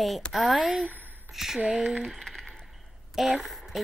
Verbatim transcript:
A I J F